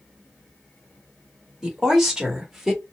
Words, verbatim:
The oyster fit